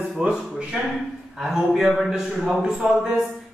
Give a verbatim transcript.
First question. I hope you have understood how to solve this.